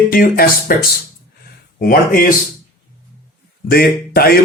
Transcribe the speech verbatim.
aspects. One is the time